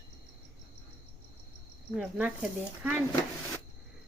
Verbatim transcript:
નાખી દે ખાંડ